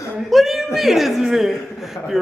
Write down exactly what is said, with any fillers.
What do you mean it's me? You're